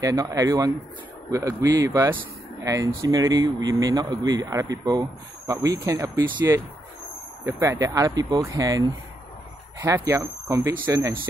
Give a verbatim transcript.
that not everyone will agree with us, and similarly we may not agree with other people, but we can appreciate the fact that other people can have their conviction and share